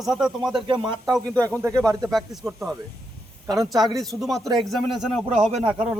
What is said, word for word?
সাথে তোমাদেরকে মাঠটাও কিন্তু এখন থেকে বাড়িতে প্র্যাকটিস করতে হবে, কারণ চাকরি শুধুমাত্র এক্সামিনেশনের উপরে হবে না, কারণ